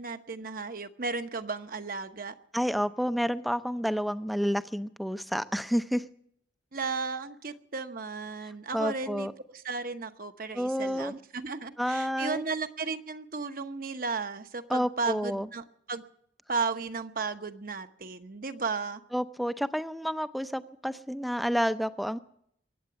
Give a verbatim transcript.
Natin na hayop, meron ka bang alaga? Ay opo, meron po akong dalawang malalaking pusa. La, ang cute naman. Ako rin may Opo. pusa rin ako, pero isa lang. Oh, 'Yun ay. malaki rin yung tulong nila sa pagpagod Opo. ng pagpawi ng pagod natin, 'di ba? Opo, 'tsaka yung mga pusa po kasi na alaga ko ang